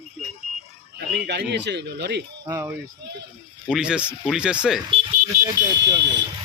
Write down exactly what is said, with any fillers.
আপনি কি গাড়ি নিয়ে এসে লরি? হ্যাঁ ওই পুলিশ পুলিশ এসছে?